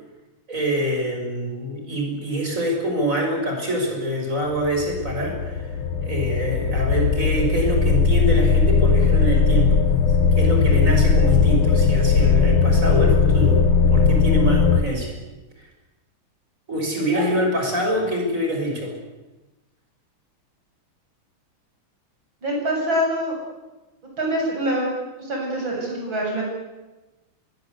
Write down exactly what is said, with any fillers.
Em, y y eso es como algo capcioso que yo hago a veces para, eh, a ver qué qué es lo que entiende la gente por viajar en el tiempo, qué es lo que le nace como instinto, si hacia el pasado o el futuro, por qué tiene más urgencia. Uy, si hubieras ido al pasado, ¿qué qué hubieras dicho? Del pasado, tal vez la, justamente esa- esos lugares, la